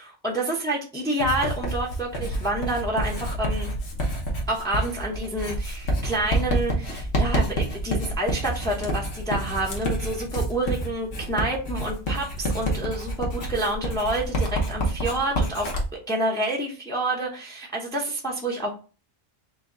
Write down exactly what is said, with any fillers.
Und das ist halt ideal, um dort wirklich wandern oder einfach, ähm, auch abends an diesen kleinen ja, dieses Altstadtviertel, was die da haben, ne, mit so super urigen Kneipen und Pubs und äh, super gut gelaunte Leute direkt am Fjord und auch generell die Fjorde. Also das ist was, wo ich auch